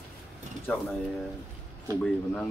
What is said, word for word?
Chậu này phủ bì vẫn đang